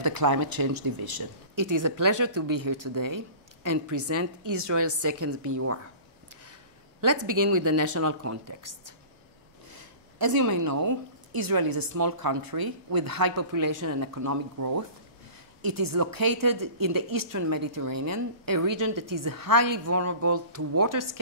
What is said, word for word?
the Climate Change Division. It is a pleasure to be here today and present Israel's second B U R. Let's begin with the national context. As you may know, Israel is a small country with high population and economic growth. It is located in the Eastern Mediterranean, a region that is highly vulnerable to water scarcity